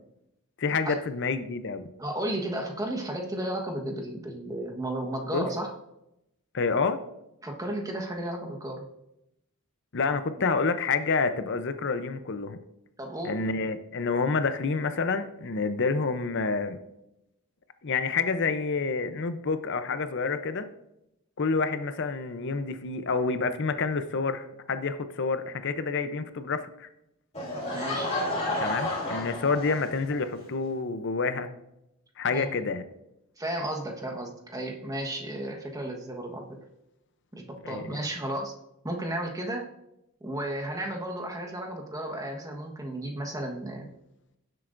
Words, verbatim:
في حاجه جت في دماغي جديده قوي. اه قول لي كده، فكرني في حاجات كده ليها علاقه بال- بال- بال- بالمتجره، بص. صح؟ ايه اه. فكر لي كده في حاجه ليها علاقه بالجاره. لا انا كنت هقول لك حاجه تبقى ذكرى ليهم كلهم. طب ان قول. ان وهم داخلين مثلا نديلهم آه، يعني حاجه زي نوت بوك او حاجه صغيره كده، كل واحد مثلا يمضي فيه، او يبقى فيه مكان للصور، حد ياخد صور، احنا كده كده جايبين فوتوغرافر. ماشي. تمام، ان الصور دي لما تنزل يحطوه جواها، حاجه فاهم. كده يعني. فاهم قصدك فاهم قصدك اي ماشي. آه، فكره لذيذه برضه على فكره. مش بطال. إيه، ماشي خلاص، ممكن نعمل كده. وهنعمل برضه بقى حاجات ليها علاقه بالتجاره بقى، يعني مثلا ممكن نجيب مثلا